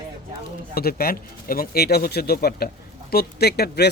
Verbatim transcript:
মধ্যে প্যান্ট এবং এইটা হচ্ছে দোপাট্টা। প্রত্যেকটা ড্রেস